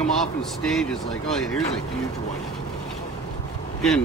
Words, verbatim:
Come off in stages like, oh yeah, here's a huge one. Again,